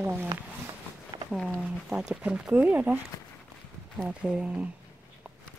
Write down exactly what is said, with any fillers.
là à, ta chụp hình cưới rồi đó, à, thường